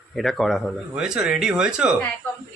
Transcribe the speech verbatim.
এটা করা হলো। হয়েছো, রেডি হয়েছো?